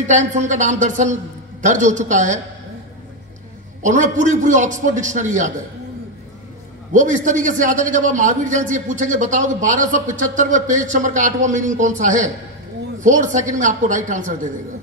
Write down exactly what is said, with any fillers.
Times उनका नाम दर्शन दर्ज हो चुका है और उन्हें पूरी पूरी ऑक्सफोर्ड डिक्शनरी याद है। वो भी इस तरीके से याद है कि जब आप महावीर जैन से ये पूछेंगे बताओ कि बारह सौ पिछहत्तर में पेज नंबर का आठवां मीनिंग कौन सा है, फोर सेकंड में आपको राइट आंसर दे देगा।